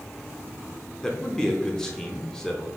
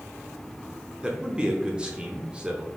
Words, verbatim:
That would be a good scheme, said Otis.